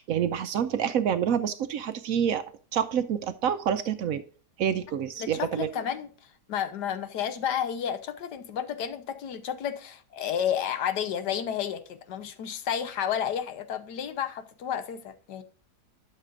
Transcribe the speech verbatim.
يعني باحسّهم في الآخر بيعملوها بسكوت ويحطّوا فيه chocolate متقطّع وخلاص كده تمام، هي دي الcookies يالّا تمام. الchocolate كمان ما ما ما فيهاش بقى هي الchocolate أنتِ برضه كإنِّك بتاكلي الchocolate آآ عادية زي ما هي كده، ما مش مش سايحة ولا أي حاجة، طَب ليه بقى حطيتوها أساسًا يعني؟